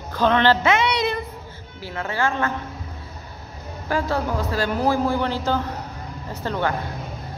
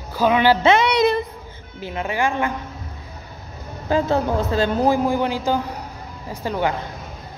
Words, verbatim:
coronavirus vino a regarla. Pero de todos modos se ve muy muy bonito este lugar.